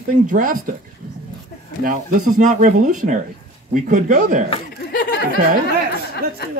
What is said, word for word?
Something drastic. Now, this is not revolutionary. We could go there. Okay?